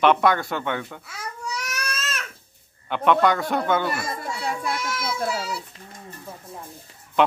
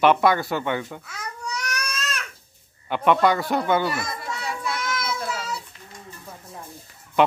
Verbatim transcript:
पापा के सर पारू तो अब पापा के सर पारू ना